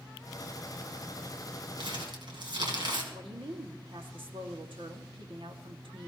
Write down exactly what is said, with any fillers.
What do you mean? Asked the slow little turtle, peeping out from between